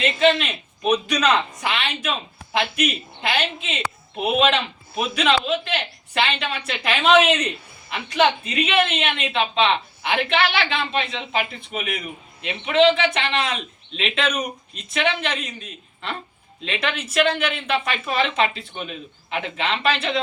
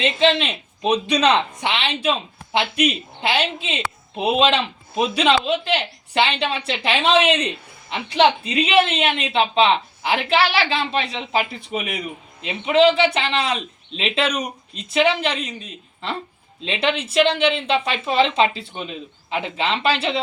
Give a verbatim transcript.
ఇక్కడిని పొద్దున సాయంత్రం ప్రతి టైంకి పోవడం, పొద్దున పోతే సాయంత్రం వచ్చే టైం అయ్యేది, అట్లా తిరిగేది అని తప్ప అరకాల గ్రామ పంచాయతీ పట్టించుకోలేదు. ఎప్పుడో ఒక ఛానల్ లెటరు ఇచ్చడం జరిగింది, లెటర్ ఇచ్చడం జరిగింది తప్ప ఇప్పటి వరకు పట్టించుకోలేదు. అటు గ్రామ పంచాయతీ